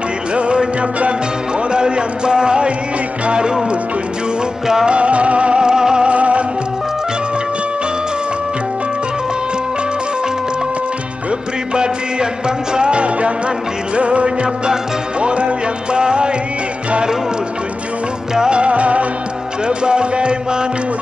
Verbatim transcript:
Dilenyapkan moral yang baik harus tunjukkan. Kepribadian bangsa jangan dilenyapkan, moral yang baik harus tunjukkan. Sebagai manusia